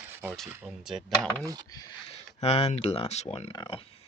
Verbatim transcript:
or to unzip that one, and the last one now.